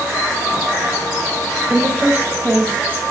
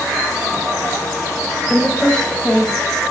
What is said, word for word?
In the first place,